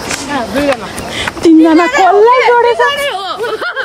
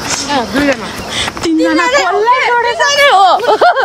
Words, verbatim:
दुईजना तिनजना कसलाई जोडेछ